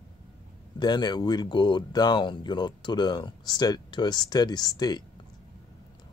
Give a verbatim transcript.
then it will go down, you know, to the steady, to a steady state.